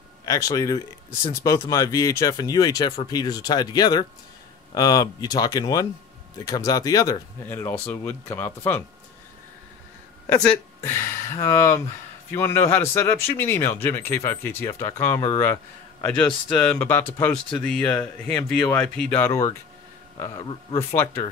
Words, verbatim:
actually, since both of my V H F and U H F repeaters are tied together, uh, you talk in one, it comes out the other, and it also would come out the phone. That's it. Um, if you want to know how to set it up, shoot me an email, jim at k five k t f dot com, or uh, I just uh, am about to post to the uh, ham voip dot org uh, re reflector